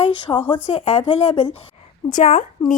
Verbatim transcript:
সহজে অ্যাভেলেবেল, যা